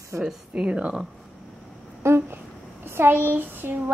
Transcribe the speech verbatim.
Vestido. Mm, soy su